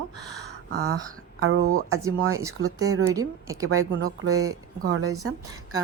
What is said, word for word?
আৰু আজি মই স্কুলতে ৰৈ দিম, একেবাৰে গুণক লৈ ঘৰলৈ যাম। কাৰণ